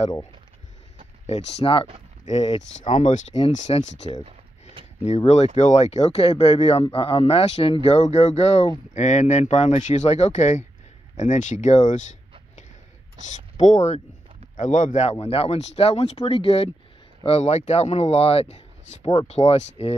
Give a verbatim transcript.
metal. It's not, it's almost insensitive. And you really feel like, okay, baby, I'm, I'm mashing, go, go, go. And then finally she's like, okay. And then she goes. Sport, I love that one. That one's, that one's pretty good. I uh, like that one a lot. Sport Plus is